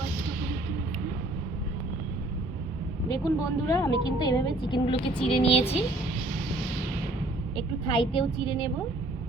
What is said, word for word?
দেখুন বন্ধুরা, আমি কিন্তু এভাবে চিকেনগুলোকে চিড়ে নিয়েছি। একটু থাইতেও চিড়ে নেব।